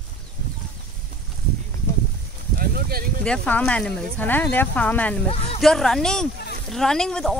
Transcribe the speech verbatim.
They are farm animals, है ना? They are farm animals. They are running, running with all